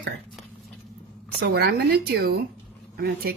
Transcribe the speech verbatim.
Okay. So what I'm going to do, I'm going to take